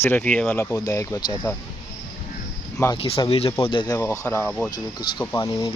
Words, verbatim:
सिर्फ ये वाला पौधा एक बचा था, बाकी सभी जो पौधे थे वो ख़राब हो चुके, किसी को पानी नहीं